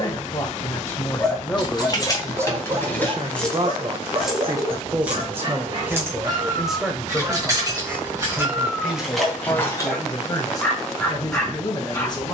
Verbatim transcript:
ten o'clock the next morning, Melville dressed himself up in shiny broadcloth, faced the cold and smell of camphor, and started for his hospital, making painful, hard plans in earnest that his preliminaries alone